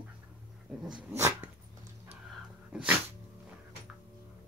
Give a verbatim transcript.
(no speech)